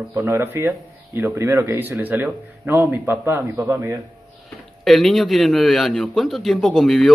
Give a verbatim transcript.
pornografía y lo primero que hizo y le salió, no, mi papá, mi papá me dio. El niño tiene nueve años. ¿Cuánto tiempo convivió